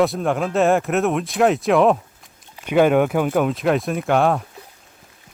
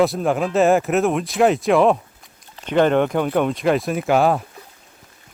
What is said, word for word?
그렇습니다. 그런데 그래도 운치가 있죠. 비가 이렇게 오니까 운치가 있으니까